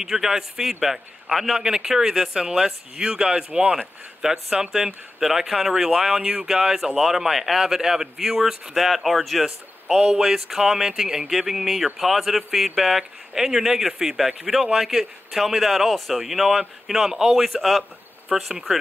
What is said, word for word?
need your guys' feedback. I'm not going to carry this unless you guys want it. That's something that I kind of rely on you guys, a lot of my avid, avid viewers that are just always commenting and giving me your positive feedback and your negative feedback. If you don't like it, tell me that also. You know I'm, you know, I'm always up for some criticism.